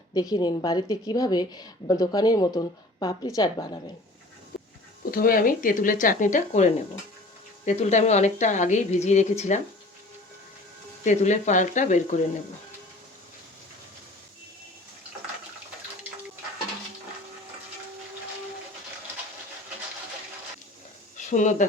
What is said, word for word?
দেখে নিন বাড়িতে কিভাবে দোকানের মতন পাপড়ি চাট বানাবেন। প্রথমে আমি তেঁতুলের চাটনিটা করে নেব। তেঁতুলটা আমি অনেকটা আগেই ভিজিয়ে রেখেছিলাম। তেঁতুলের পাল্পটা বের করে নেব। সুন্দর